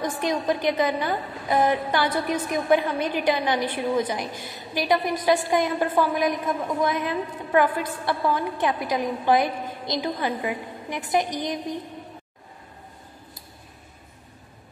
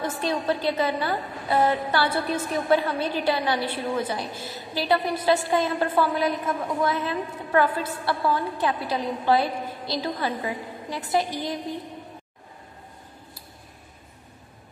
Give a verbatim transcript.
उसके ऊपर क्या करना, ताकि कि उसके ऊपर हमें रिटर्न आने शुरू हो जाए। रेट ऑफ इंटरेस्ट का यहाँ पर फॉर्मूला लिखा हुआ है profits upon capital employed into hundred. Next है ई ए वी।